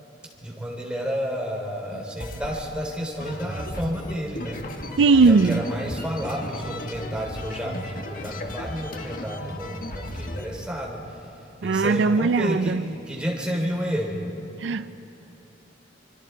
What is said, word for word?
de quando ele era sempre das, das questões da fama dele, né? Sim. Que era mais falado nos documentários que eu já vi. Eu já vi vários documentários, eu fiquei interessado. Ah, dá uma olhada. Que, que dia que você viu ele?